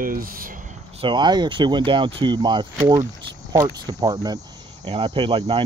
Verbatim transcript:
Is so I actually went down to my Ford parts department and I paid like nine